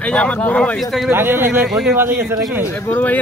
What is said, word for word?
এই যে আমার বড় ভাই বড় ভাই